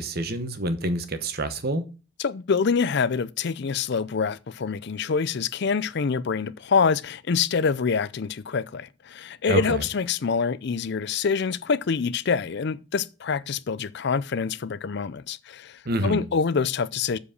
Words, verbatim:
decisions when things get stressful? So, building a habit of taking a slow breath before making choices can train your brain to pause instead of reacting too quickly. It helps Okay. to make smaller, easier decisions quickly each day, and this practice builds your confidence for bigger moments. Going Hmm. over those tough decisions